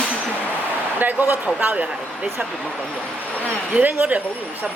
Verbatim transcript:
但係嗰個桃膠又係，你七年冇咁用，嗯、而且我哋好用心。